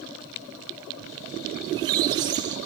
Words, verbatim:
(no speech)